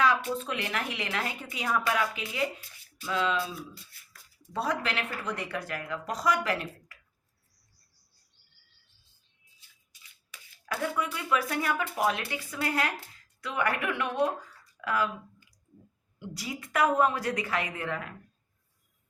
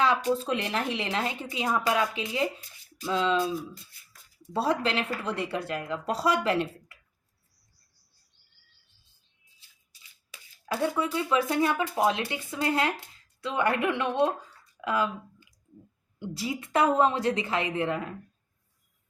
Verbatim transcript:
आपको उसको लेना ही लेना है, क्योंकि यहाँ पर आपके लिए आ, बहुत बेनिफिट वो देकर जाएगा, बहुत बेनिफिट। अगर कोई कोई पर्सन यहाँ पर पॉलिटिक्स में है तो आई डोंट नो, वो आ, जीतता हुआ मुझे दिखाई दे रहा है।